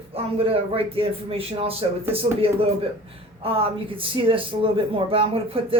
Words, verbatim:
I'm going to write the information also, but this will be a little bit, um, you can see this a little bit more, but I'm going to put this